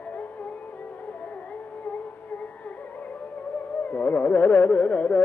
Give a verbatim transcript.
Da da da da da da.